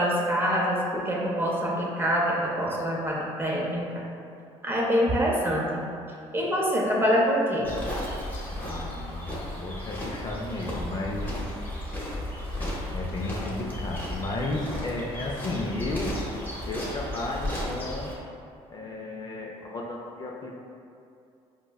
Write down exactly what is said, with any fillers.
das casas, o que é que eu posso aplicar, o que é que eu posso levar de técnica. Aí é bem interessante. E você, trabalha com o quê? Vou sair de casa mesmo, mas é bem complicado. Mas é, é assim, eu, eu trabalho com é, rodando de aplicação.